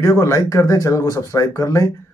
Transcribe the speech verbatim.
video को like कर दें, चैनल को सब्सक्राइब कर लें